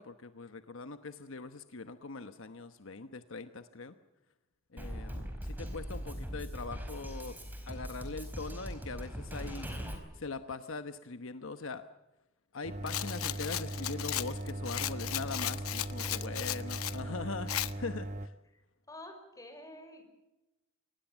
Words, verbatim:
porque pues recordando que estos libros se escribieron como en los años veinte, treinta creo, eh, sí te cuesta un poquito de trabajo agarrarle el tono en que a veces ahí se la pasa describiendo, o sea, hay páginas enteras describiendo bosques o árboles nada más, y como que bueno, ajá. Ok.